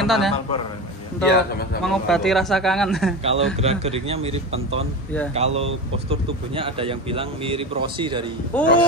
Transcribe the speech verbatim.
Penton ya? Untuk ya, mengobati rasa kangen. Kalau gerak-geriknya mirip penton, yeah. Kalau postur tubuhnya ada yang bilang mirip Rossi dari oh.